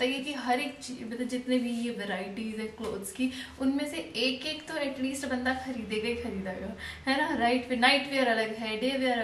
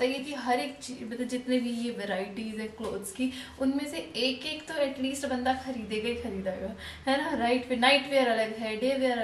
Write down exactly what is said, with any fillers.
ताकि कि हर एक चीज मतलब जितने भी ये वेराइटीज है क्लोथ्स की उनमें से एक एक तो एटलीस्ट बंदा खरीदेगा ही खरीदेगा, है ना। राइट, नाइट वेयर अलग है, डे वेयर